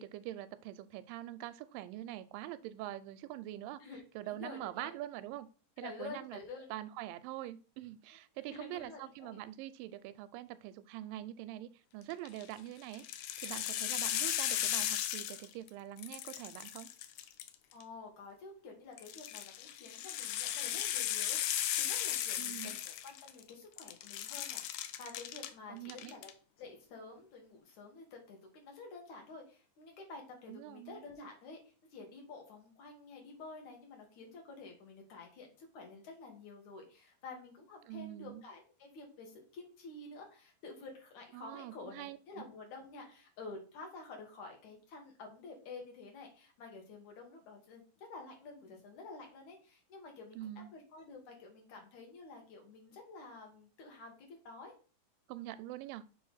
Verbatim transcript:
được cái việc là tập thể dục thể thao nâng cao sức khỏe như thế này quá là tuyệt vời rồi chứ còn gì nữa. Kiểu, đầu Đúng năm rồi, mở đúng bát rồi. luôn mà, đúng không? Thế là Chuẩn cuối luôn, năm là chuẩn luôn. toàn khỏe thôi. Ừm. Thế thì không biết Đúng là rồi, sau khi mà bạn duy trì được cái thói quen tập thể dục hàng ngày như thế này đi, nó rất là đều đặn như thế này ấy, thì bạn có thấy là bạn rút ra được cái bài học gì về cái việc là lắng nghe cơ thể bạn không? Ồ, có chứ, kiểu như là, cái việc này nó cũng khiến cho mình nhận ra được rất nhiều điều ấy. Thứ nhất là, kiểu, mình cần Ừm. phải quan tâm đến cái sức khỏe của mình hơn này, và cái việc mà Công chỉ nhận đơn giản đấy. là dậy sớm rồi ngủ sớm rồi tập thể dục ấy, nó rất là đơn giản thôi. Những cái bài tập thể Đúng dục của mình rất là rồi. đơn giản thôi ấy, nó chỉ là đi bộ vòng quanh hay đi bơi này, nhưng mà nó khiến cho cơ thể của mình được cải thiện sức khỏe lên rất là nhiều rồi. Và mình cũng học thêm được Ừm. cả những cái việc về sự kiên trì nữa, tự vượt kh ngại Ờ, khó ngại cũng khổ này, hay. nhất là mùa đông nha. Ừ, thoát ra khỏi được khỏi cái chăn ấm đệm êm như thế này, mà, kiểu, trời mùa đông lúc đó r rất là lạnh luôn, buổi sáng sớm rất là lạnh luôn ấy. Nhưng mà, kiểu, mình cũng đã Ừm. vượt qua được và, kiểu, mình cảm thấy như là, kiểu, mình rất là tự hào về cái việc đó ấy. Công nhận luôn ấy nhỉ?